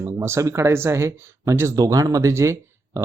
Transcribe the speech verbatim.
मग मसावी काढायचं आहे, म्हणजेच दोघांमध्ये जे